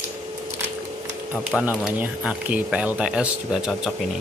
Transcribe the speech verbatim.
apa namanya aki P L T S juga cocok ini.